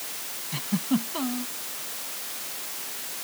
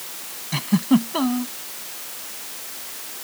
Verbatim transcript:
(no speech)